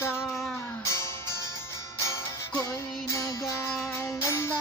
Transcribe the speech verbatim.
कोई न